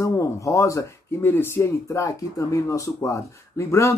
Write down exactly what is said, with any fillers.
honrosa que merecia entrar aqui também no nosso quadro. Lembrando